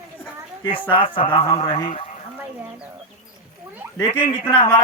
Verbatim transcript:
के साथ सदा हम रहें, लेकिन जितना हमारा